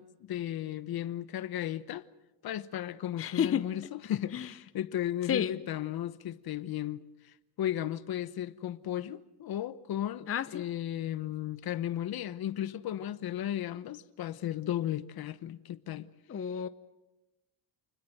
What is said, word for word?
de bien cargadita para, es para como es un almuerzo. Entonces Sí. necesitamos que esté bien. O digamos, puede ser con pollo o con Ah, sí. em, carne molida. Incluso podemos hacerla de ambas para hacer doble carne. ¿Qué tal? Oh.